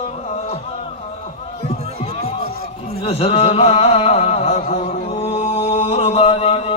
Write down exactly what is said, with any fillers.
જસરના ઠાકોર બારી